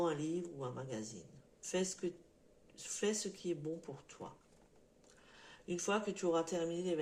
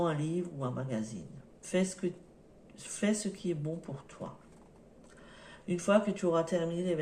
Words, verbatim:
Un livre ou un magazine. Fais ce, que, fais ce qui est bon pour toi. Une fois que tu auras terminé les